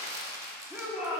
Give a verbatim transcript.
Two